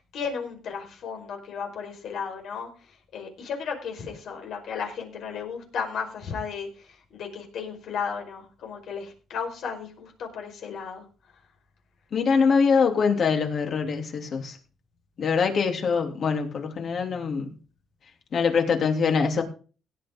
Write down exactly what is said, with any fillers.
tiene un trasfondo que va por ese lado, ¿no? Eh, y yo creo que es eso, lo que a la gente no le gusta, más allá de, de que esté inflado, ¿no? Como que les causa disgusto por ese lado. Mira, no me había dado cuenta de los errores esos. De verdad que yo, bueno, por lo general no, no le presto atención a esos